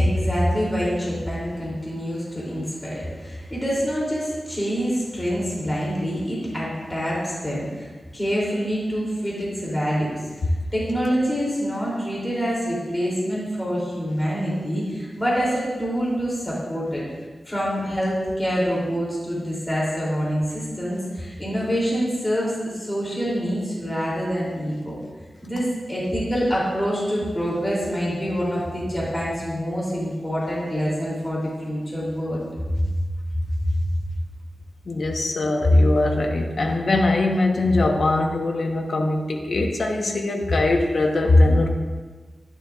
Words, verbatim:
Exactly why Japan continues to inspire. It does not just chase trends blindly, it adapts them carefully to fit its values. Technology is not treated as replacement for humanity, but as a tool to support it. From healthcare robots to disaster warning systems, innovation serves social needs rather than ego. This ethical approach to progress might be one of the Japan's most important lesson for the future world. Yes, uh, you are right. And when I imagine Japan rule in the coming decades, I see a guide rather than a